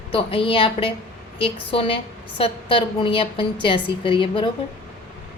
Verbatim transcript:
તો અહીંયા આપણે એકસો ને સત્તર ગુણ્યા પંચ્યાસી કરીએ, બરાબર।